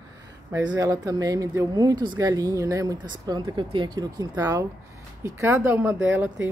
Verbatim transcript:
Mas ela também me deu muitos galinhos, né? Muitas plantas que eu tenho aqui no quintal. E cada uma delas tem